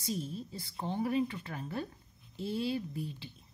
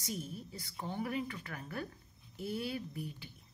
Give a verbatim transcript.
C is congruent to triangle A B D.